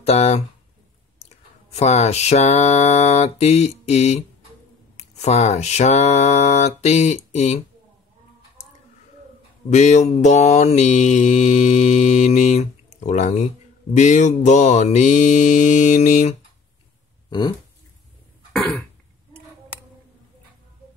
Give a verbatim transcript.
ta fa sha ti i fa sha ti i bidhanini. Ulangi, bidhanini. hmm?